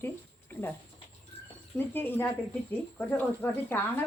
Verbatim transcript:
എന്നിട്ട് ഇതിനകത്ത് ഇട്ടിട്ട് കുറച്ച് കുറച്ച് ചാണകം